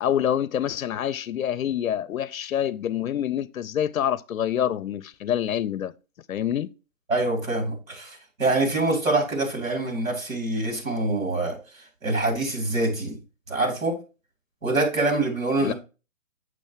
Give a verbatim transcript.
او لو انت مثلا عايش في بيئه هي وحشه، يبقى المهم ان انت ازاي تعرف تغيرهم من خلال العلم ده. أنت فاهمني؟ أيوه فاهمك. يعني في مصطلح كده في العلم النفسي اسمه آه، الحديث الذاتي، عارفه؟ وده الكلام اللي بنقوله لا.